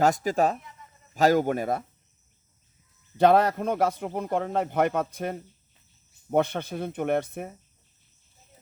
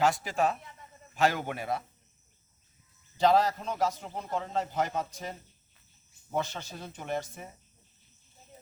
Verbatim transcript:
গাছক্রেতা ভাই ও বোনেরা, যারা এখনও গাছ রোপণ করেন নাই, ভয় পাচ্ছেন, বর্ষার সিজন চলে আসছে,